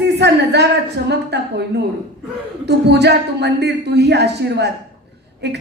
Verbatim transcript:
सा नजारा चमकता कोहिनूर, तू पूजा तू मंदिर तू ही आशीर्वाद.